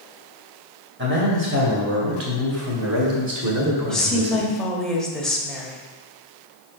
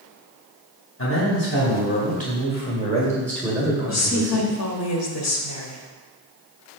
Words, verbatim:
A man and his family were about to move from their residence to another part. It seems like folly is this, Mary.